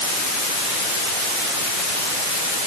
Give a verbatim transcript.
(no speech)